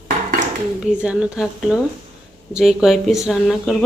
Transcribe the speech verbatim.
ভিজানো থাকলো। যেই কয় পিস রান্না করব